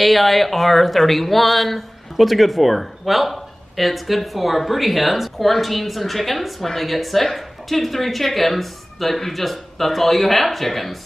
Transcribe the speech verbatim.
A I R thirty-one. What's it good for? Well, it's good for broody hens. Quarantine some chickens when they get sick. Two to three chickens that you just, that's all you have chickens.